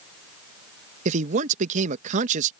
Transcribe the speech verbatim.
If he once became a conscious